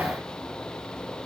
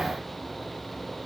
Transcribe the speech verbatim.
(no speech)